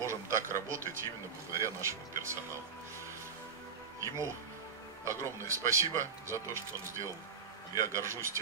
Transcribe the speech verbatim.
можем так работать именно благодаря нашему персоналу. Ему огромное спасибо за то, что он сделал. Я горжусь тем,